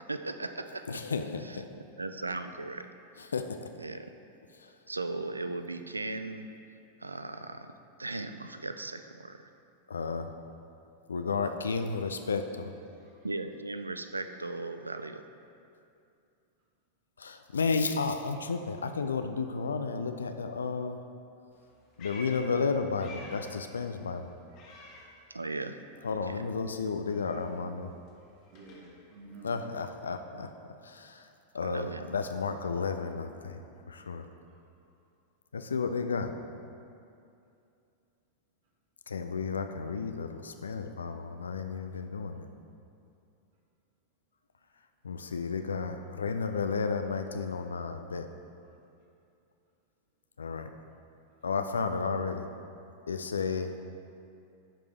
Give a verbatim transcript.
That sounds great. Yeah. So it would be Ken. Uh, damn, I forgot the second word. Uh, regard, kin, respeto. Yeah, Ken respecto value. Man, oh, I'm tripping. I can go to Duke Corona and look at the uh the Reina Valera Bible. That's the Spanish Bible. Oh yeah. Hold on, let me go see what they got on my uh, that's Mark eleven, I think, for sure. Let's see what they got. Can't believe I can read the Spanish Bible. I ain't even been doing it. Let me see, they got Reina Valera nineteen oh nine, bet. All right. Oh, I found it already. It's a